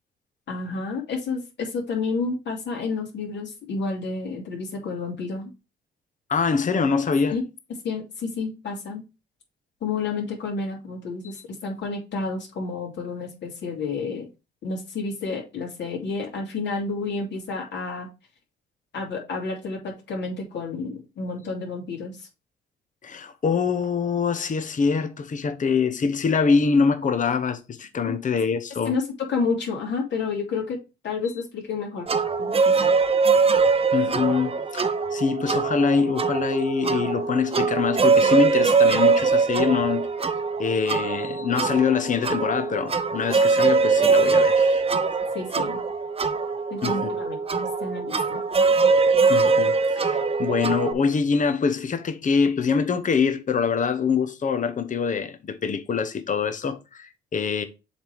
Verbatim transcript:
Ajá, eso, es- eso también pasa en los libros igual de Entrevista con el vampiro. Ah, ¿en serio? No sabía. Sí, es que sí, sí, pasa. Como una mente colmena, como tú dices, están conectados como por una especie de, no sé si viste la serie, al final Louis empieza a, a hab- a hablar telepáticamente con un montón de vampiros. Oh, sí es cierto, fíjate, sí, sí la vi, no me acordaba específicamente de Es que no eso. se toca mucho, ajá, pero yo creo que tal vez lo expliquen mejor. Quizá. Ujú. Sí, pues ojalá y, ojalá y, y lo puedan explicar más, porque sí me interesa también mucho esa serie, no, eh, no ha salido la siguiente temporada, pero una vez que salga, pues sí la voy a ver. Sí, sí, Ujú, definitivamente, está en la lista. ujú. Bueno, oye Gina, pues fíjate que pues ya me tengo que ir, pero la verdad un gusto hablar contigo de, de películas y todo esto.